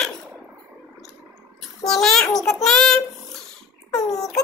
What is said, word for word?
Nih nak, om ikut nak. Om ikut.